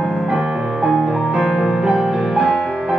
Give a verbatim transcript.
(no speech)